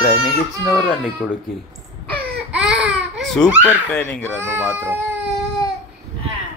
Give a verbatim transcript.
training ఇచ్చినవరా నీ కొడుక్కి super training రా నువ్వు మాత్రం